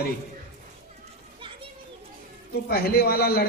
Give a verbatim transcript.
तो पहले वाला लड़का